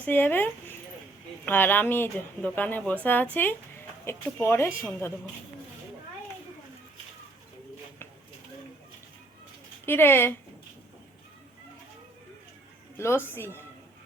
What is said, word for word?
এসে যাবে। আর আমি দোকানে বসে আছি, একটু পরে সন্ধ্যা দেবো। কিরে লস্যি